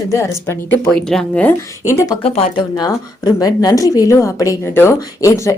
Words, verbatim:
வந்து அரெஸ்ட் பண்ணிட்டு போயிடுறாங்க. இந்த பக்கம் பார்த்தோம்னா ரொம்ப நன்றி வேலு அப்படின்னதும் என்ற